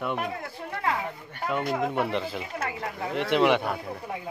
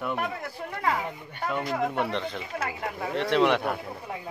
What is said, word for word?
Chowmein chowmein पनि बन्दो रहेछ। यो चाहिँ मलाई थाहा थिएन।